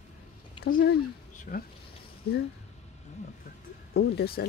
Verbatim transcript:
Come on. Sure? Yeah. Oh, that's